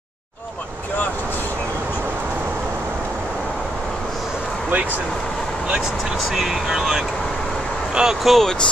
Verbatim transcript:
Oh my gosh, it's huge. Lakes in lakes in Tennessee are like, oh cool, it's